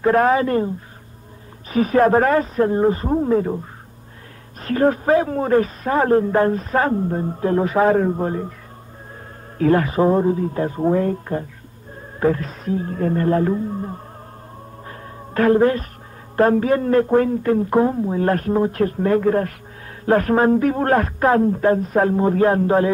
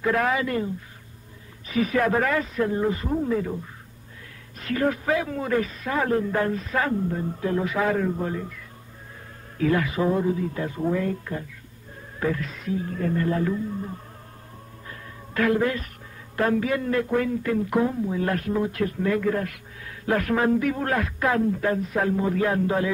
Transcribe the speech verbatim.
cráneos, si se abrazan los húmeros, si los fémures salen danzando entre los árboles y las órbitas huecas persiguen a la luna. Tal vez también me cuenten cómo en las noches negras las mandíbulas cantan salmodiando al